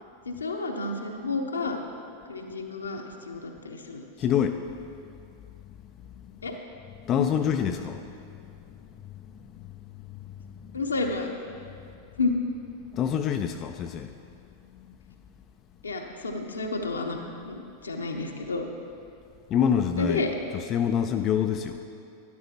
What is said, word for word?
実は男性の方がクレンジングが必要だったりする。ひどい。え？男尊女卑ですか？うるさいわ。男尊女卑ですか先生？いや、そう、そういうことはなじゃないですけど、今の時代女性も男性も平等ですよ。